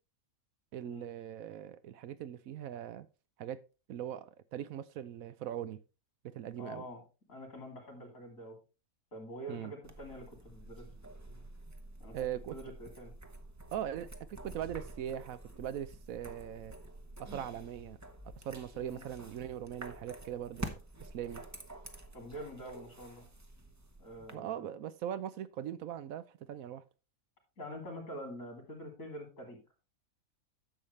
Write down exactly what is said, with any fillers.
ال- الحاجات اللي فيها حاجات اللي هو تاريخ مصر الفرعوني، الحاجات القديمة أوي. اه انا كمان بحب الحاجات دي قوي. طب وايه مم. الحاجات التانية اللي كنت بتدرسها؟ انا كنت آه كنت بتدرس ايه تاني؟ اه أكيد كنت بدرس سياحة، كنت بدرس آه آثار عالمية، آثار مصرية مثلا يوناني وروماني، حاجات كده برضو إسلامي. طب جامد قوي ما شاء الله. ما اه آه، ب- بس هو المصري القديم طبعا ده في حتة تانية لوحده. يعني انت مثلا بتدرس ايه غير التاريخ؟